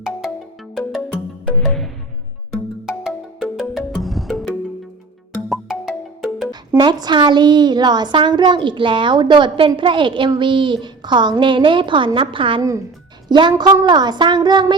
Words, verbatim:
แน็กชาลีหล่อสร้างเรื่องอีกแล้วโดดเป็นพระเอก เอ็ม วี ของเนเน่ พรณพันธ์ยังคงหล่อสร้างเรื่องไม่